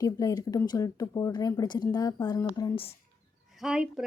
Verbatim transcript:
ஆக்டிவில் இருக்கட்டும்னு சொல்லிட்டு போடுறேன். பிடிச்சிருந்தா பாருங்கள் ஃப்ரெண்ட்ஸ். ஹாய்.